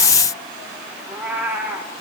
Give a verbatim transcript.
(no speech)